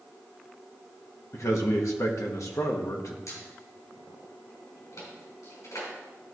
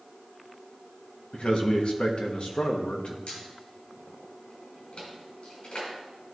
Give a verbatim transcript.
Because we expect an astronomer to